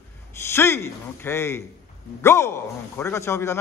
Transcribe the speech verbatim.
C、OK、ゴー。これがチャオビだな。